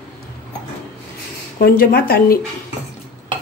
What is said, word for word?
கொஞ்சமா தண்ணி